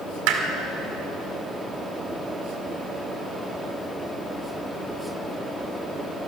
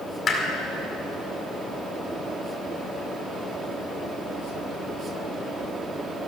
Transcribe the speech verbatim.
(no speech)